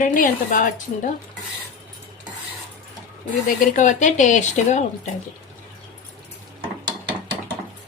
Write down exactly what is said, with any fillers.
చూడండి ఎంత బాగా వచ్చిందో. ఇది దగ్గరికి పోతే టేస్ట్గా ఉంటుంది.